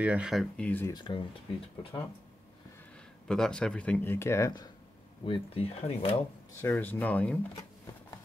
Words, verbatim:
how easy it's going to be to put up, but that's everything you get with the Honeywell Series nine